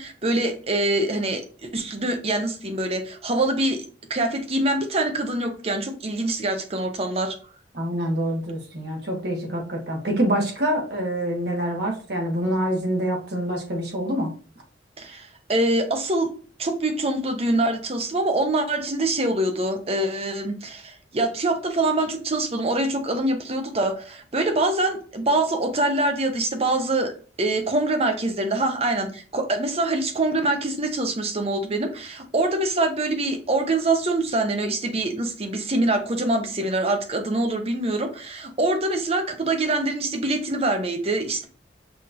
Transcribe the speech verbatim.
Böyle, eee, hani, üstünü ya, nasıl diyeyim, böyle, havalı bir kıyafet giymeyen bir tane kadın yok yani. Çok ilginçti gerçekten ortamlar. Aynen doğru diyorsun ya. Çok değişik hakikaten. Peki başka e, neler var? Yani bunun haricinde yaptığın başka bir şey oldu mu? Eee, asıl çok büyük çoğunlukla düğünlerde çalıştım ama onun haricinde şey oluyordu. Emm, ya, TÜYAP'ta falan ben çok çalışmadım. Oraya çok alım yapılıyordu da. Böyle bazen bazı otellerde ya da işte bazı eee, kongre merkezlerinde, ha aynen. Ko- mesela Haliç Kongre Merkezi'nde çalışmıştım oldu benim. Orada mesela böyle bir organizasyon düzenleniyor. İşte bir nasıl diyeyim bir seminer, kocaman bir seminer artık adı ne olur bilmiyorum. Orada mesela kapıda gelenlerin işte biletini vermeydi. İşte